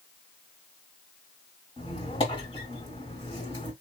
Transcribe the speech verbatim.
(no speech)